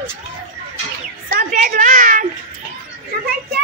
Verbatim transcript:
सफेद वाघ।